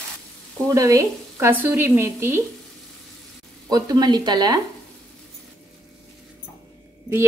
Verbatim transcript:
கூடவே கசூரி மேத்தி, கொத்தமல்லி தழை,